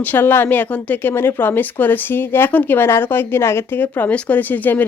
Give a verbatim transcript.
ইনশাল্লাহ আমি এখন থেকে মানে প্রমিস করেছি যে এখন কি মানে আর কয়েকদিন আগে থেকে প্রমিস করেছি যে আমি